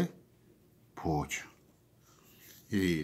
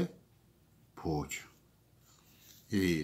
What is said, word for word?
porch. Here he is.